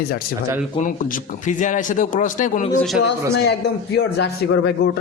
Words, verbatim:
Jersey ভাই। আচ্ছা কোনো ফিজিয়ানের সাথে ক্রস নাই, কোনো কিছু সাথে ক্রস নাই, একদম পিওর জার্সি করে ভাই। গরুটা